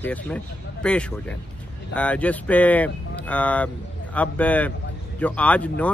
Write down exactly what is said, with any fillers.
case में पेश हो जाएं, जिस पे अब जो आज नौ